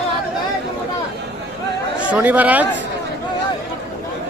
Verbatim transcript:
শনিবার আজ